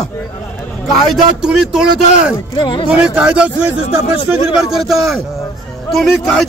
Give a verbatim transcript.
कायदा तुम्ही तोडत आहे, तुम्ही कायदा सुव्यवस्थेचा प्रश्न निर्माण करत आहे, तुम्ही कायदा